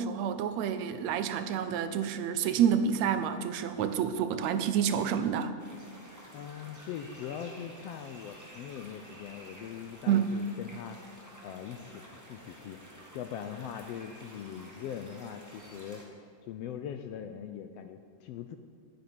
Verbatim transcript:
时候都会来一场这样的就是随性的比赛嘛，就是或组组个团踢踢球什么的。嗯，对，主要是像我朋友那时间，我就一般是跟他、嗯、呃一起一起踢，要不然的话就自己一个人的话，其实就没有认识的人，也感觉踢不自